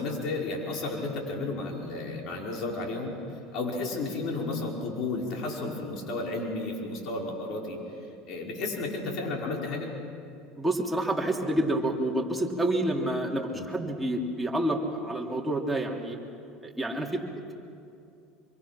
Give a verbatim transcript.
الناس دي يعني أثّر اللي أنت بتعمله مع ال مع الناس دوّة عليهم، أو بتحس إن في منهم مثلًا قبول، تحسُّن في المستوى العلمي، في المستوى المهاراتي، آآ بتحس إنّك أنت فعلًا عملت حاجة؟ بُص بصراحة باحس ده جدًا وب وباتبسط أوي لمّا لمّا باشوف حد بي بيعلّق على الموضوع ده يعني يعني أنا في